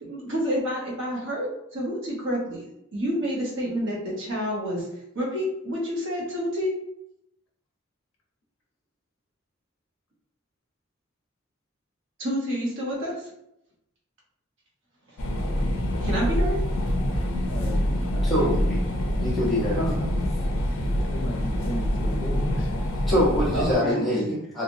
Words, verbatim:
Because if I if I heard Tahuti correctly, you made a statement that the child was. Repeat what you said, Tahuti. Tahuti, are you still with us? Can I be heard? So, you can be heard. So, what did you say? I didn't hear you. I